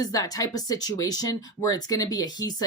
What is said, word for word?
is that type of situation where it's going to be a he said,